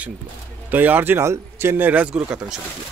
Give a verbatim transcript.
তৈয়ার জিনাল চেন্নাই রাজগুরু কাতান শরীফ।